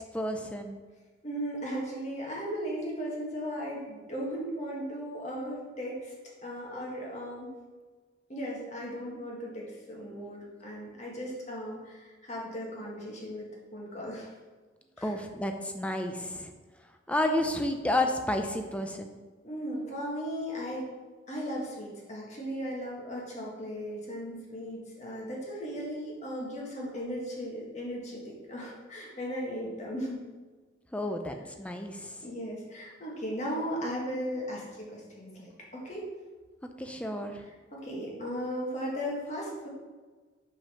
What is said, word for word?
person? Mm, actually, I am a lazy person, so I don't want to uh, text uh, or um, yes, I don't want to text uh, more, and I just uh, have the conversation with phone call. Oh, that's nice. Are you sweet or spicy person? Mm, for me, I I love sweets. Actually, I love uh, chocolates and sweets. Uh, that's a really uh, give some energy, energetic when I eat them. Oh, that's nice. Yes. Okay. Now I will ask you questions. Like, okay, Okay, sure. okay. Uh, for the fast food.